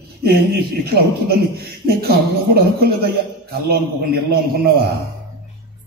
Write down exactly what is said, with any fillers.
ఇట్లా అవుతుందని నేను కళ్ళలో కూడా అనుకోలేదయ్యా. కళ్ళలో అనుకోకుండా ఇల్లు అనుకున్నావా?